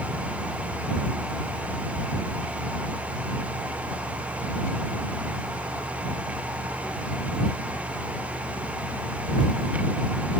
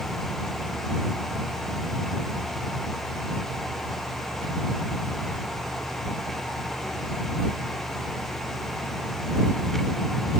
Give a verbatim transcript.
(no speech)